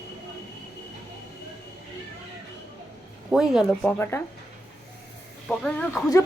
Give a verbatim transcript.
কই গেল পকাটা? পকাটা খুঁজে